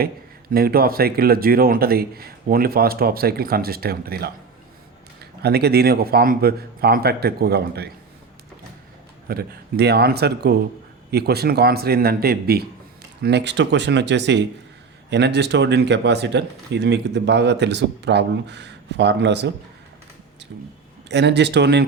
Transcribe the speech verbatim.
Negative half సైకిల్లో zero ఉంటుంది, only positive half cycle consist అయి ఉంటుంది ఇలా. అందుకే దీని ఒక ఫామ్ ఫామ్ ఫ్యాక్టర్ ఎక్కువగా ఉంటుంది. సరే, దీని ఆన్సర్కు ఈ క్వశ్చన్కి ఆన్సర్ ఏంటంటే బి. నెక్స్ట్ క్వశ్చన్ వచ్చేసి ఎనర్జీ స్టోర్డ్ ఇన్ కెపాసిటర్. ఇది మీకు బాగా తెలుసు problem formulas. Energy stored in